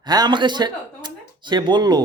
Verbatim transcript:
হ্যাঁ আমাকে সে সে বললো